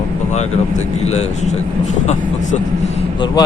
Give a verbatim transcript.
Nagram te gile jeszcze, kurwa, normalnie.